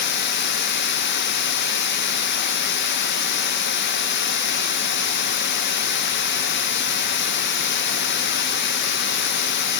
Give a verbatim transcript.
(no speech)